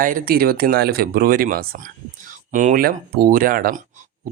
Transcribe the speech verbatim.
രണ്ടായിരത്തി ഇരുപത്തിനാല് ഫെബ്രുവരി മാസം മൂലം പൂരാടം